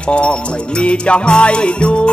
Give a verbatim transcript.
ก็ไม่มีจะให้ดู